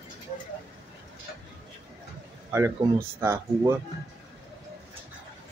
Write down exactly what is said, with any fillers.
Olha como está a rua.